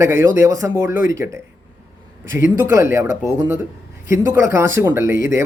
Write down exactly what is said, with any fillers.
കയ്യിലോ ദേവസ്വം ബോർഡിലോ ഇരിക്കട്ടെ. പക്ഷെ ഹിന്ദുക്കളല്ലേ അവിടെ പോകുന്നത്? ഹിന്ദുക്കളെ കാശ് കൊണ്ടല്ലേ ഈ ദേവ